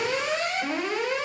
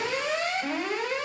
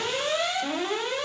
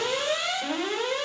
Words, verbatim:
(no speech)